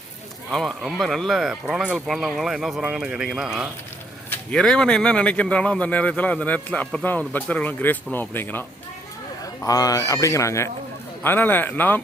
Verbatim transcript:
ஆமாம், ரொம்ப நல்ல புராணங்கள் பாடினவங்களாம் என்ன சொல்கிறாங்கன்னு கேட்டிங்கன்னா, இறைவன் என்ன நினைக்கின்றானோ அந்த நேரத்தில் அந்த நேரத்தில் அப்போ தான் அந்த பக்தர்களும் கிரேஸ் பண்ணுவோம் அப்படிங்கிறான் அப்படிங்கிறாங்க. அதனால் நாம்